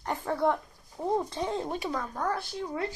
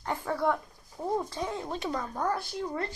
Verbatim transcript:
I forgot. Oh, dang, look at my mom. She rich.